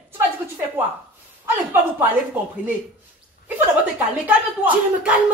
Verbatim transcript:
Tu vas dire que tu fais quoi? On ne peut pas vous parler, vous comprenez? Il faut d'abord te calmer. Calme-toi. Je ne me calme